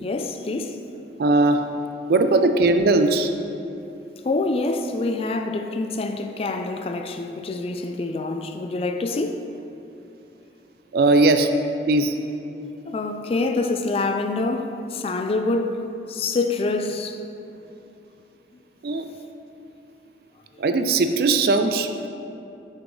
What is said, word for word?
Yes, please. Uh, what about the candles? Oh, yes, we have a different scented candle collection which is recently launched. Would you like to see? Uh, yes, please. Okay, this is lavender, sandalwood, citrus. I think citrus sounds